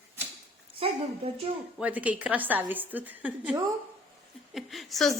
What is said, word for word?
Це був до Джо. Ось такий красавець тут. Джо? Що